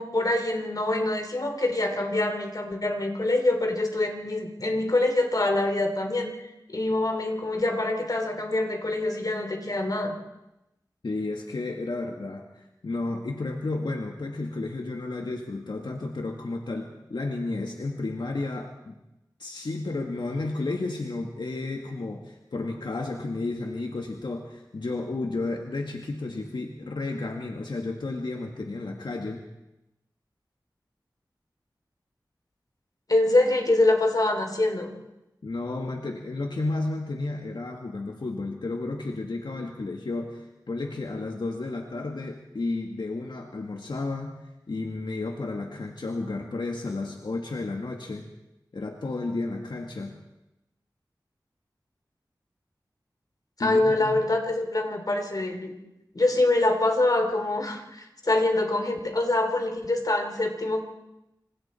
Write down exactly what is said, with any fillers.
por ahí en noveno décimo quería cambiarme y cambiarme de colegio, pero yo estuve en mi, en mi colegio toda la vida también. Y mi mamá me dijo, como ya, ¿para qué te vas a cambiar de colegio si ya no te queda nada? Sí, es que era verdad. No, y por ejemplo, bueno, puede que el colegio yo no lo haya disfrutado tanto, pero como tal, la niñez en primaria, sí, pero no en el colegio, sino eh, como por mi casa, con mis amigos y todo. Yo, uh, yo de, de chiquito sí fui re gamín, o sea, yo todo el día mantenía en la calle. En serio, ¿y qué se la pasaban haciendo? No, manten- lo que más mantenía era jugando fútbol. Te lo juro que yo llegaba al colegio, ponle que a las dos de la tarde y de una almorzaba y me iba para la cancha a jugar por ahí hasta las ocho de la noche. Era todo el día en la cancha. Ay, no, la Y verdad, ese plan me parece débil. Yo sí me la pasaba como saliendo con gente, o sea, ponle que yo estaba en séptimo